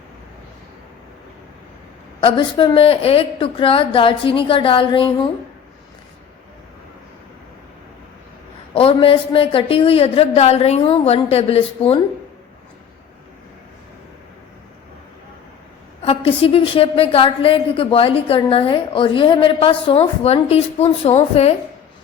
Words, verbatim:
अब इस पर मैं एक टुकड़ा दालचीनी का डाल रही हूँ और मैं इसमें कटी हुई अदरक डाल रही हूँ वन टेबल स्पून। आप किसी भी शेप में काट लें क्योंकि बॉयल ही करना है। और यह है मेरे पास सौंफ, वन टीस्पून सौंफ है।